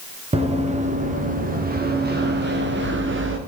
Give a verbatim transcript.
(no speech)